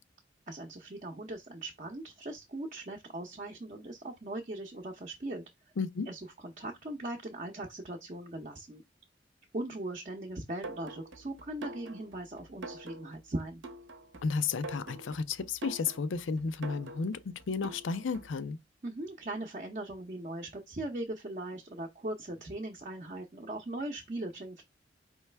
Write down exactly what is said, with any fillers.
Also ein zufriedener Hund ist entspannt, frisst gut, schläft ausreichend und ist auch neugierig oder verspielt. Mhm. Er sucht Kontakt und bleibt in Alltagssituationen gelassen. Unruhe, ständiges Bellen oder Rückzug können dagegen Hinweise auf Unzufriedenheit sein. Und hast du ein paar einfache Tipps, wie ich das Wohlbefinden von meinem Hund und mir noch steigern kann? Mhm. Kleine Veränderungen wie neue Spazierwege vielleicht oder kurze Trainingseinheiten oder auch neue Spiele bringen